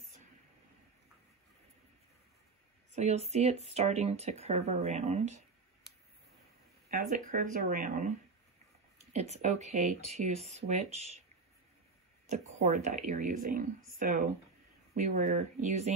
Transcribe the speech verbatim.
So you'll see it's starting to curve around. As it curves around, it's okay to switch the cord that you're using. So we were using